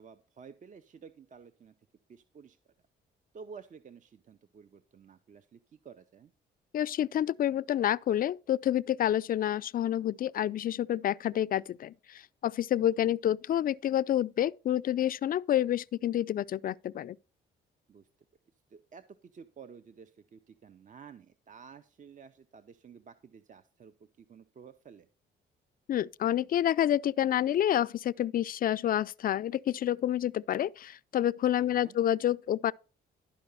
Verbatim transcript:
বা ভয় পেলে সেটা কিন্তু আলোচনা থেকে বেশ পরিষ্কার হয়। তবু আসলে কেন সিদ্ধান্ত পরিবর্তন না করলে আসলে কি করা যায়? কেউ সিদ্ধান্ত পরিবর্তন না করলে তথ্যভিত্তিক আলোচনা, সহানুভূতি আর বিশেষজ্ঞের ব্যাখ্যাটাই কাজে দেয়। অফিসে বৈজ্ঞানিক তথ্য ও ব্যক্তিগত উদ্বেগ গুরুত্ব দিয়ে শোনা পরিবেশকে কিন্তু ইতিবাচক রাখতে পারে। বুঝতে পেরেছি। তো এত কিছুর পরেও যদি আসলে কেউ টিকা না নেয়, তা আসলে আসলে তাদের সঙ্গে বাকিদের যে আস্থার উপর কি কোনো প্রভাব ফেলে? হুম, অনেকেই দেখা যায় টিকা না নিলে অফিসে একটা বিশ্বাস ও আস্থা এটা কিছুটা কমে যেতে পারে। তবে হুম, খোলামেলা হুম। যোগাযোগ ও